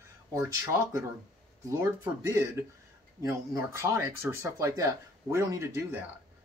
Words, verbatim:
or chocolate, or Lord forbid, you know, narcotics or stuff like that. We don't need to do that.